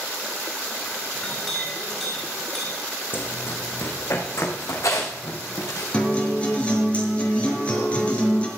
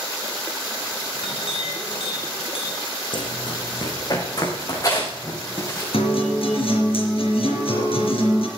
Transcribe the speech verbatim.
(no speech)